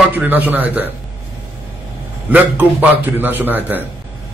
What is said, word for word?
back to the national anthem. Let's go back to the national anthem.